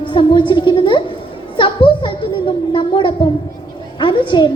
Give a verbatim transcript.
സംഭവിച്ചിരിക്കുന്നത്. സപ്പോസ് സൈറ്റിൽ നിന്നും നമ്മോടൊപ്പം അനുചേർന്നു.